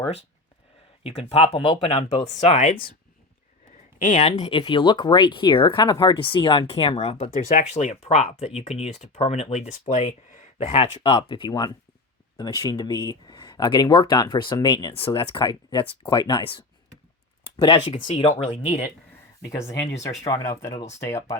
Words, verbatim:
doors. You can pop them open on both sides. And if you look right here, kind of hard to see on camera, but there's actually a prop that you can use to permanently display the hatch up if you want the machine to be uh, getting worked on for some maintenance. So that's quite, that's quite nice. But as you can see, you don't really need it because the hinges are strong enough that it'll stay up by